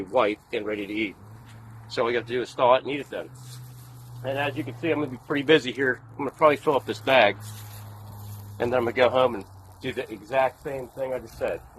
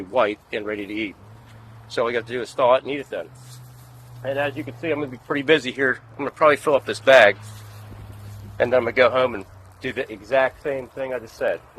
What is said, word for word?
white and ready to eat. So all we got to do is thaw it and eat it then. And as you can see, I'm going to be pretty busy here. I'm going to probably fill up this bag, and then I'm going to go home and do the exact same thing I just said.